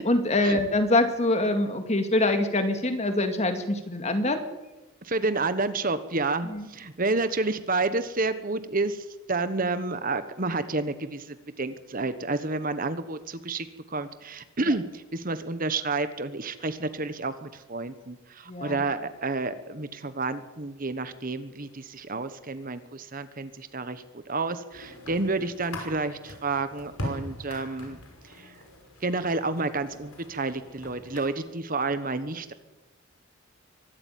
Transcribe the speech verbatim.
Und, äh, dann sagst du, ähm: „Okay, ich will da eigentlich gar nicht hin, also entscheide ich mich für den anderen?“ Für den anderen Job, ja. Mhm. Wenn natürlich beides sehr gut ist, dann, ähm, äh man hat ja 'ne gewisse Bedenkzeit. Also, wenn man 'n Angebot zugeschickt bekommt, bis man's unterschreibt und ich spreche natürlich auch mit Freunden Ja. oder, äh, mit Verwandten, je nachdem, wie die sich auskennen. Mein Cousin kennt sich da recht gut aus. Den würde ich dann vielleicht fragen und, ähm, generell auch mal ganz unbeteiligte Leute, Leute, die vor allem mal nicht